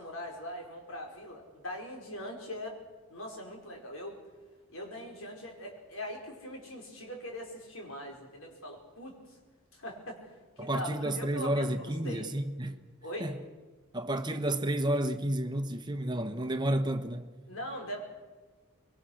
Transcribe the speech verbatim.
samurais lá e vão para a vila, daí em diante é, nossa, é muito legal. Eu, eu daí em diante, é, é aí que o filme te instiga a querer assistir mais, entendeu? Que você fala, putz... A partir das três horas e quinze, assim? Oi? A partir das três horas e quinze minutos de filme? Não, né? Não demora tanto, né? Não,